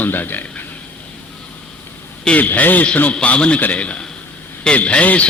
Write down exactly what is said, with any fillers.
ਹੁੰਦਾ ਜਾਏਗਾ। ਇਹ ਭੈ ਇਸ ਨੂੰ ਪਾਵਨ ਕਰੇਗਾ। ਇਹ ਭੈ ਇਸ